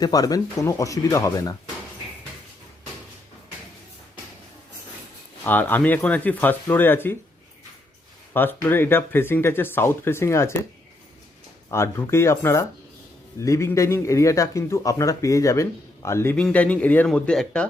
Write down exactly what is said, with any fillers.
দেখতে পারবেন, কোনো অসুবিধা হবে না। আর আমি এখন আছি ফার্স্ট ফ্লোরে আছি। ফার্স্ট ফ্লোরে এটা ফেসিংটা হচ্ছে সাউথ ফেসিংয়ে আছে। আর ঢুকেই আপনারা লিভিং ডাইনিং এরিয়াটা কিন্তু আপনারা পেয়ে যাবেন। আর লিভিং ডাইনিং এরিয়ার মধ্যে একটা